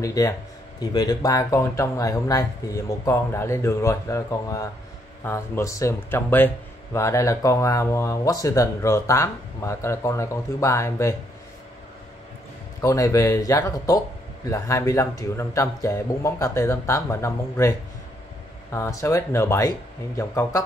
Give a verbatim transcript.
đi đèn thì về được ba con trong ngày hôm nay, thì một con đã lên đường rồi, đó là con uh, M C một trăm B, và đây là con uh, Washington R tám, mà con này con thứ ba em về. Con này về giá rất là tốt là hai mươi lăm triệu năm trăm, chạy bốn bóng K T tám tám và năm bóng rê, uh, sáu S N bảy, những dòng cao cấp.